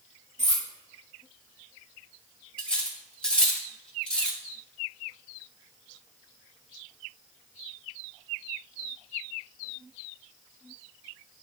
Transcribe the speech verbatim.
(no speech)